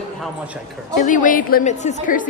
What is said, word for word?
How much I curse. Billy Wade limits his cursing.